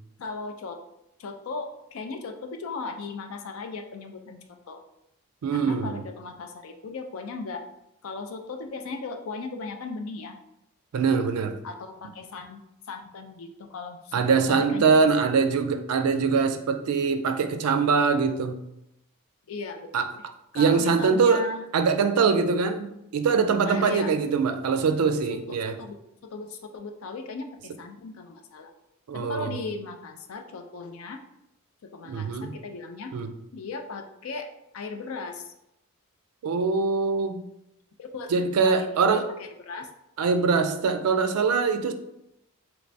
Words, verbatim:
Kalau cot coto, kayaknya coto tuh cuma di Makassar aja penyebutan coto. Karena kalau Hmm, coto Makassar itu dia kuahnya enggak, kalau soto tuh biasanya kuahnya kebanyakan bening ya, benar benar. atau pakai san santan gitu. Kalau Ada soto dia santan, jenis, ada juga ada juga seperti pakai kecamba gitu. iya A- betul. Yang Kalau santan tuh misalnya, agak kental gitu kan? Itu ada nah tempat-tempatnya kayak ya, gitu Mbak. Kalau soto sih, soto ya. soto soto soto Betawi kayaknya pakai Se- santan kalau nggak salah. Tapi kalau di Oh, Makassar contohnya, contoh Makassar mhm, kita bilangnya hmm. dia pakai air beras. Oh, Dia buat jadi kayak buat orang ininya pakai air beras. air beras. Tak, kalau nggak salah itu